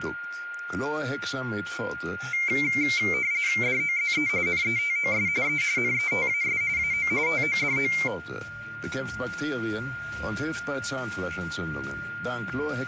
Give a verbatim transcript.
Produkt. Chlorhexamid-Forte klingt wie es wirkt. Schnell, zuverlässig und ganz schön forte. Chlorhexamid-Forte bekämpft Bakterien und hilft bei Zahnfleischentzündungen. Dank Chlorhexamid